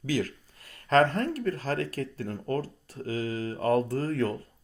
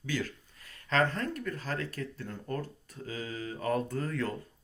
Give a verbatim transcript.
bir. Herhangi bir hareketlinin ort, e, aldığı yol